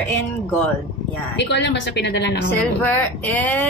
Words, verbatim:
and gold. Yan. Hindi ko alam, basta pinadala lang. Silver and